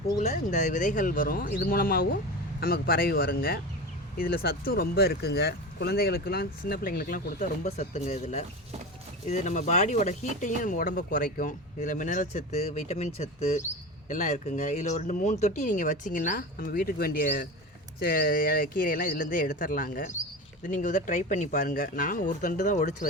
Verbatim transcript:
பூவில் இந்த விதைகள் வரும். இது மூலமாகவும் நமக்கு பரவி வருங்க. இதில் சத்தும் ரொம்ப இருக்குங்க. குழந்தைகளுக்கெல்லாம் சின்ன பிள்ளைங்களுக்கெல்லாம் கொடுத்தா ரொம்ப சத்துங்க. இதில் இது நம்ம பாடியோட ஹீட்டையும் நம்ம உடம்பை குறைக்கும். இதில் மினரல் சத்து, வைட்டமின் சத்து எல்லாம் இருக்குங்க. இதில் ஒரு ரெண்டு மூணு தொட்டி நீங்கள் வச்சிங்கன்னா நம்ம வீட்டுக்கு வேண்டிய கீரையெல்லாம் இதுலேருந்தே எடுத்துடலாங்க. இது நீங்கள் இதை ட்ரை பண்ணி பாருங்கள். நான் ஒரு தண்டு தான் ஒடிச்சு